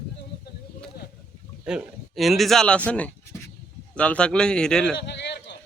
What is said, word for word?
হিন্দি জাল আছে নি? জাল থাকলে হিরে